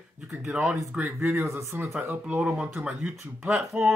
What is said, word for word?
You can get all these great videos as soon as I upload them onto my YouTube platform.